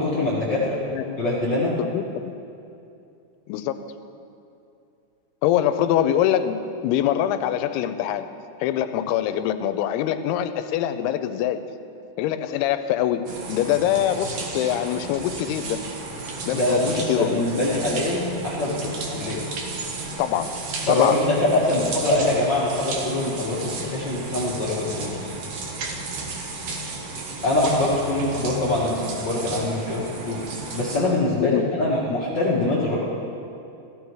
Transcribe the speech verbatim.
كتر ما الدكاتره مبهدلانا. بالظبط. هو المفروض هو بيقول لك بيمرنك على شكل الامتحان، هجيب لك مقال، هجيب لك موضوع، هجيب لك نوع الاسئله هجيبها لك ازاي، هجيب لك اسئله لفه قوي. ده ده ده بص يعني مش موجود كتير، ده ده مش موجود كتير طبعا طبعا. يا جماعه انا احضرت كل المحاضرات طبعا، بقول لك بس انا بالنسبه لي انا محترم دماغ الراجل.